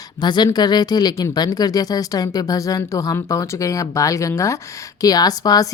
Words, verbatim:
भजन कर रहे थे लेकिन बंद कर दिया था इस टाइम पे भजन। तो हम पहुंच गए हैं बाल गंगा के आसपास